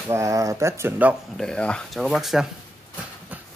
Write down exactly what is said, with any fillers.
và test chuyển động để cho các bác xem.